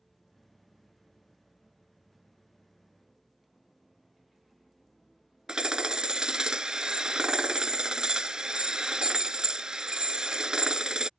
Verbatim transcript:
(no speech)